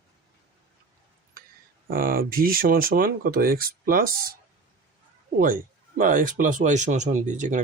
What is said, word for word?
V সমান সমান কত এক্স প্লাস ওয়াই বা এক্স প্লাস ওয়াই সমান সমান বি, যেখানে